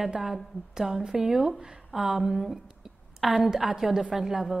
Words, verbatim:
get that done for you um, and at your different levels.